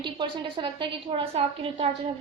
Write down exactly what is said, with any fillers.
twenty percent ऐसा लगता है कि थोड़ा सा आपके लिए उतार चढ़ाव